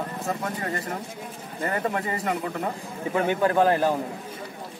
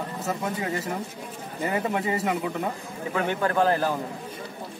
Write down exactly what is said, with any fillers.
సర్పంచ్గా చేసినాం. నేనైతే మంచిగా చేసిన అనుకుంటున్నా. ఇప్పుడు మీ పరిపాలన ఎలా ఉంది?